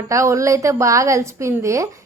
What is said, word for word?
ఒళ్ళు అయితే బాగా అలసిపోయింది.